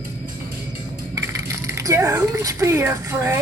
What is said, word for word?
Don't be afraid.